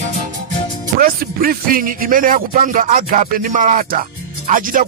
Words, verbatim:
press briefing imene yakupanga Agape ndi Malata achita